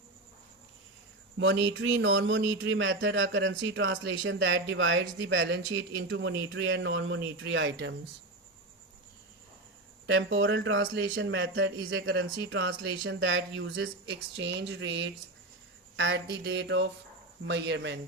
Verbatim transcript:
Monetary, non-monetary method are currency translation that divides the balance sheet into monetary and non-monetary items. Temporal translation method is a currency translation that uses exchange rates at the date of measurement.